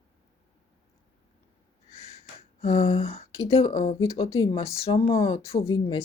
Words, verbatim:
აა, კიდევ, აა, ვიტყოდი იმას, რომ თუ ვინმე